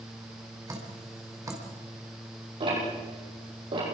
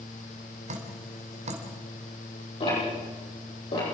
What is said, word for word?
(no speech)